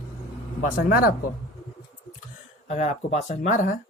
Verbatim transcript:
बात समझ में आ रहा है आपको? अगर आपको बात समझ में आ रहा है